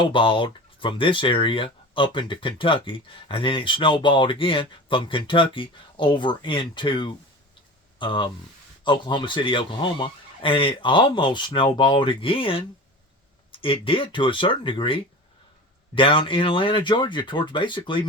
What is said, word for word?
snowballed from this area up into Kentucky, and then it snowballed again from Kentucky over into um, Oklahoma City, Oklahoma, and it almost snowballed again. It did to a certain degree down in Atlanta, Georgia, towards basically